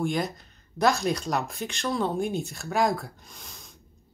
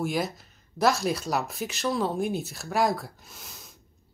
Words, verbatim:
je daglichtlamp fix zonde om die niet te gebruiken.